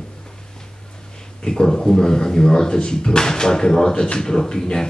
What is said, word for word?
che qualcuno ogni volta si qualche volta ci propina